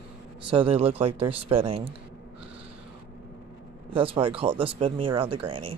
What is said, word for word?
so they look like they're spinning. That's why I call it the spin me around the granny.